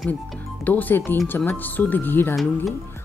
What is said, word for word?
मैं दो से तीन चम्मच शुद्ध घी डालूंगी